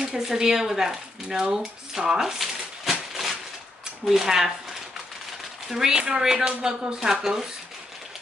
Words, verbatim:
quesadilla without no sauce. We have three Doritos Locos Tacos.